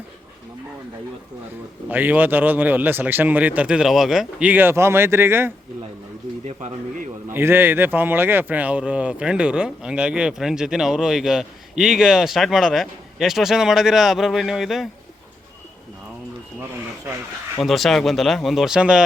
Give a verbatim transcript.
ಐವತ್ತು ಅರವತ್ತು ಮರಿ ಒಳ್ಳೆ ಸೆಲೆಕ್ಷನ್ ಮರಿ ತರ್ತಿದ್ರು ಅವಾಗ. ಈಗ ಫಾರ್ಮ್ ಐತ್ರಿ ಈಗ? ಇಲ್ಲ ಇಲ್ಲ, ಇದು ಇದೇ ಫಾರ್ಮಿಗೆ ಇವಾಗ ಇದೇ ಇದೇ ಫಾರ್ಮ್ ಒಳಗೆ ಅವ್ರ ಫ್ರೆಂಡ್ ಇವರು, ಹಂಗಾಗಿ ಫ್ರೆಂಡ್ ಜೊತೆ ಅವರು ಈಗ ಈಗ ಸ್ಟಾರ್ಟ್ ಮಾಡಾರೆ. ಎಷ್ಟು ವರ್ಷದಿಂದ ಮಾಡಿದ್ದೀರಾ ಅಬ್ರಾರ್ ಭಾಯಿ ನೀವು ಇದು? ನಾವು ಸುಮಾರು ಒಂದು ವರ್ಷ ಆಯಿತು. ಒಂದು ವರ್ಷ ಆಗಿ ಬಂತಲ್ಲ, ಒಂದು ವರ್ಷದಿಂದ